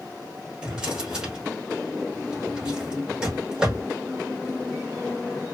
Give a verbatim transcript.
(no speech)